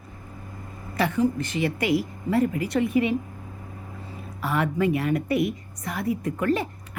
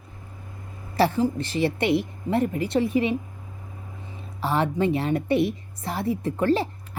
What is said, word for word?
தகும் விஷயத்தை மறுபடி சொல்கிறேன். ஆத்ம ஞானத்தை சாதித்து கொள்ள